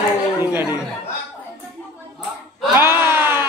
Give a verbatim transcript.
ठीक है ठीक है।